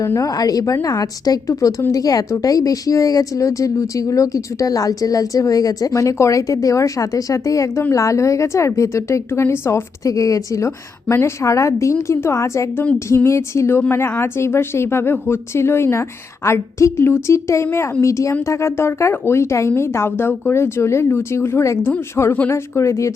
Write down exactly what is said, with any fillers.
আর এবার না আঁচটা একটু প্রথম দিকে এতটাই বেশি হয়ে গেছিল যে লুচিগুলো কিছুটা লালচে লালচে হয়ে গেছে, মানে কড়াইতে দেওয়ার সাথে সাথেই একদম লাল হয়ে গেছে আর ভেতরটা একটুখানি সফট থেকে গেছিলো। মানে সারা দিন কিন্তু আঁচ একদম ঢিমে ছিল, মানে আঁচ এইবার সেইভাবে হচ্ছিলই না। আর ঠিক লুচির টাইমে মিডিয়াম থাকার দরকার, ওই টাইমেই দাউ দাউ করে জ্বলে লুচিগুলোর একদম সর্বনাশ করে দিয়েছে।